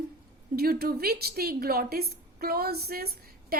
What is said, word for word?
due to which the glottis closes